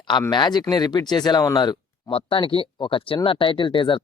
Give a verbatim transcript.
ఆ మ్యాజిక్ని రిపీట్ చేసేలా ఉన్నారు. మొత్తానికి ఒక చిన్న టైటిల్ టీజర్